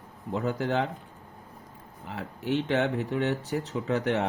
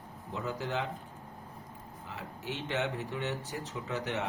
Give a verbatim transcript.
বড় হাতের আর, আর এইটা ভেতরে হচ্ছে ছোট হাতের আর।